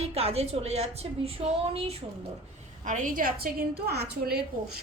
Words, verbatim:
কাজে চলে যাচ্ছে, ভীষণই সুন্দর। আর এই যাচ্ছে কিন্তু আঁচলের পোর্শন।